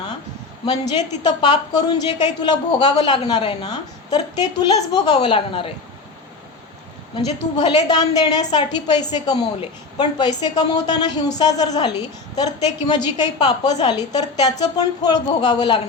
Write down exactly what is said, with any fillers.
म्हणजे तिथं पाप करून जे काही तुला भोगावं लागणार आहे ना, तर ते तुलाच भोगावं लागणार आहे. म्हणजे तू भले दान देण्यासाठी पैसे कमवले, पण पैसे कमवताना हिंसा जर झाली तर ते, किंवा जी काही पापं झाली तर त्याचं पण फळ भोगावं लागणार.